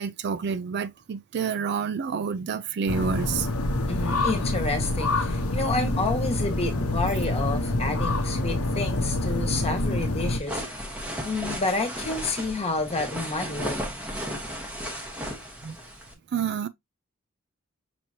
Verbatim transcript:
like chocolate, but it uh, round out the flavors. Mhm, interesting. You know, I'm always a bit wary of adding sweet things to savory dishes, mm, but I can see how that might work. Uh,